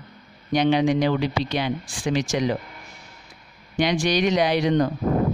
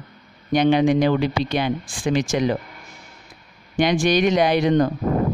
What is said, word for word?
ഞങ്ങൾ നിന്നെ ഒടിപ്പിക്കാൻ ശ്രമിച്ചല്ലോ. ഞാൻ ജയിലിലായിരുന്നു.